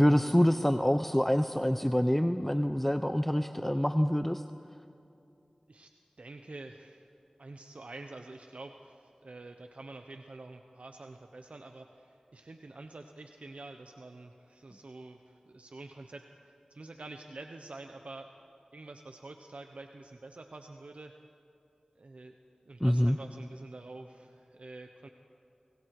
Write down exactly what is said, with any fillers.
Würdest du das dann auch so eins zu eins übernehmen, wenn du selber Unterricht äh, machen würdest? Ich denke eins zu eins, also ich glaube, äh, da kann man auf jeden Fall noch ein paar Sachen verbessern, aber ich finde den Ansatz echt genial, dass man so, so, so ein Konzept, es muss ja gar nicht Level sein, aber irgendwas, was heutzutage vielleicht ein bisschen besser passen würde, äh, und was Mhm. einfach so ein bisschen darauf äh, kon